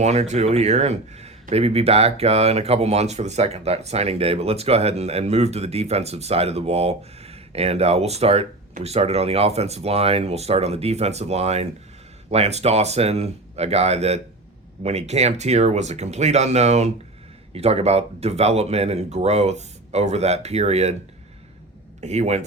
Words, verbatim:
one or two here and maybe be back uh, in a couple months for the second signing day. But let's go ahead and, and move to the defensive side of the ball. And uh, we'll start, we started on the offensive line. We'll start on the defensive line. Lance Dawson, a guy that when he camped here was a complete unknown. You talk about development and growth over that period. He went